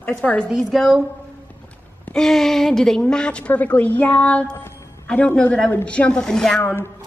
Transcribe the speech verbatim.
As far as these go, eh, do they match perfectly? Yeah. I don't know that I would jump up and down